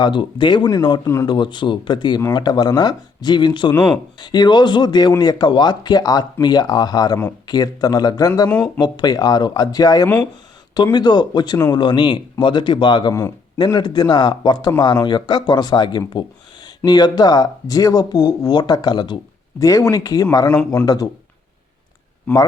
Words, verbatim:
కాదు, దేవుని నోటి నుండి వచ్చు ప్రతి మాట వలన జీవించును. ఈరోజు దేవుని యొక్క వాక్య ఆత్మీయ ఆహారము కీర్తనల గ్రంథము ముప్పై ఆరో అధ్యాయము తొమ్మిదో వచనంలోని మొదటి భాగము, నిన్నటి దిన వర్తమానం యొక్క కొనసాగింపు. నీ యొద్ద జీవపు ఊట కలదు, దేవునికి మరణం ఉండదు.